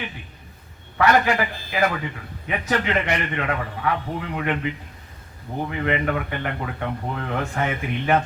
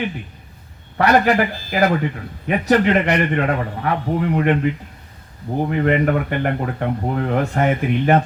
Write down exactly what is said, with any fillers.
പാലക്കാട്ട് ഇടപെട്ടിട്ടുണ്ട്, H M ഡിയുടെ കാര്യത്തിൽ ഇടപെടണം. ആ ഭൂമി മുഴുവൻ വിറ്റ് ഭൂമി വേണ്ടവർക്കെല്ലാം കൊടുക്കാം. ഭൂമി വ്യവസായത്തിന് ഇല്ലാത്ത